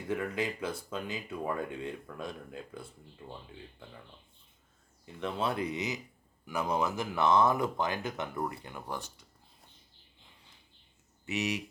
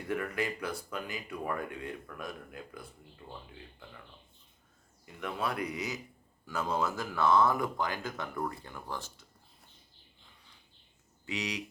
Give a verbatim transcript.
இது ரெண்டையும் ப்ளஸ் பண்ணி டூ ஆல் டிவைட் பண்ணது ரெண்டையும் ப்ளஸ் பண்ணி டூ ஆல் டிவைட் பண்ணணும். இந்த மாதிரி நம்ம வந்து நாலு பாயிண்ட்டு கண்டுபிடிக்கணும். First B